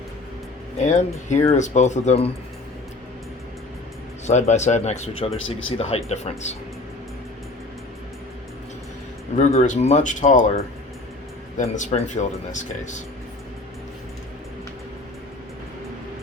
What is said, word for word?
And here is both of them side by side next to each other, so you can see the height difference. The Ruger is much taller than the Springfield in this case.